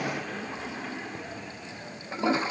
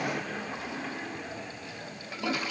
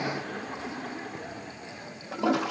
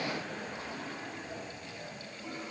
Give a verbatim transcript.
(no speech)